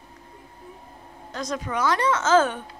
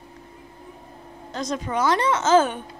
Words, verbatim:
There's a piranha? Oh.